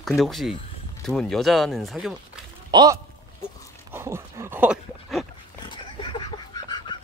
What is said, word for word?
근데 혹시 두 분 여자는 사귀어? 아!